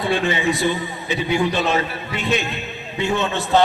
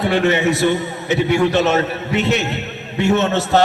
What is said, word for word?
লৈ আহিছো এটি বিহু দলৰ বিশেষ বিহু অনুষ্ঠান।